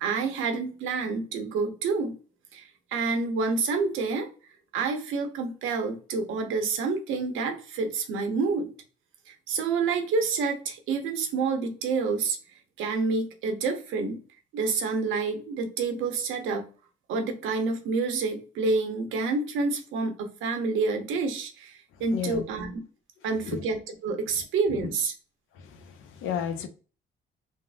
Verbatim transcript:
I hadn't planned to go to. And once I'm there, I feel compelled to order something that fits my mood. So, like you said, even small details can make a difference. The sunlight, the table setup, or the kind of music playing can transform a familiar dish Yeah. into an unforgettable experience. Yeah, it's